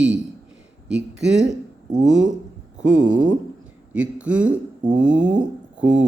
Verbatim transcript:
இக்கு உ கு இக்கு ஊ கு